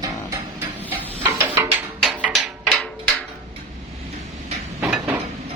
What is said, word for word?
(no speech)